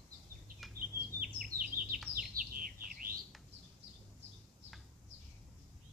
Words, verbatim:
(no speech)